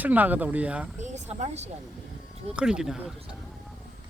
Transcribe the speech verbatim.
나가다 우리야. 이게 사만 원씩 하는데. 그러니까.